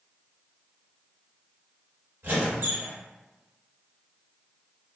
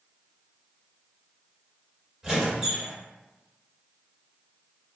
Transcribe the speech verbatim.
(no speech)